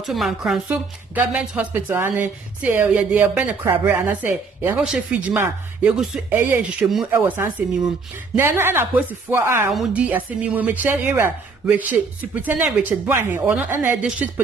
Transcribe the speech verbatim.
to Mankranso government hospital and say yeah they been a crabber and I say yeah ho she fridge ma ye go so eye nhwehwemu e wo sansemi mum na na na posifo a amudi asemi mum me che era Richard Superintendent Richard Boyhen or not and district